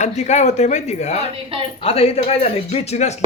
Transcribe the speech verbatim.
आणि ती काय होते माहिती का, आता इथं काय झालं, बीच नसली